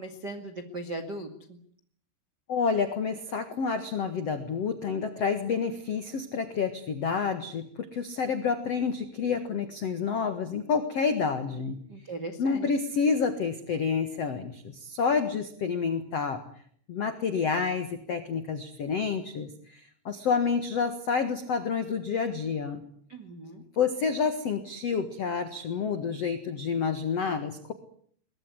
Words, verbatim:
Começando depois de adulto? Olha, começar com arte na vida adulta ainda traz benefícios para a criatividade, porque o cérebro aprende e cria conexões novas em qualquer idade. Não Interessante. precisa ter experiência antes, só de experimentar materiais e técnicas diferentes, a sua mente já sai dos padrões do dia a dia. Uhum. Você já sentiu que a arte muda o jeito de imaginar as coisas?